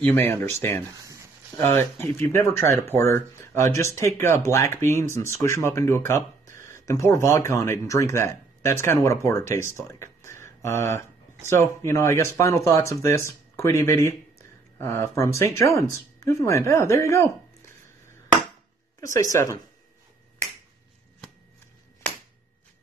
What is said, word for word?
you may understand. Uh, if you've never tried a porter, uh, just take uh, black beans and squish them up into a cup, then pour vodka on it and drink that. That's kind of what a porter tastes like. Uh, so, you know, I guess final thoughts of this quiddy viddy uh, from Saint John's, Newfoundland. Yeah, there you go. Let's say seven.